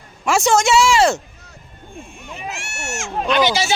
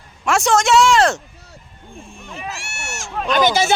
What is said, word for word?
Masuk je.